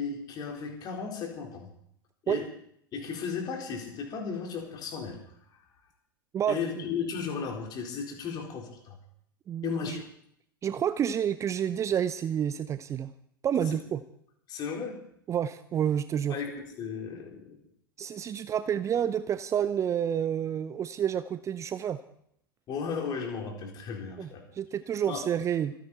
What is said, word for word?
et qui avait quarante cinquante ans Oui. et et qui faisait taxi, c'était pas des voitures personnelles et Bah, elle tenait toujours la route, elles étaient toujours confortables. je, Imagine, je crois que j'ai que j'ai déjà essayé ces taxis-là. Pas mal de c'est fois. c'est vrai? Ouais, ouais, je te jure. Ah écoute, c'est Si, si tu te rappelles bien, deux personnes euh, au siège à côté du chauffeur. ouais, ouais, je m'en rappelle très bien, frère. J'étais toujours Ah, serré.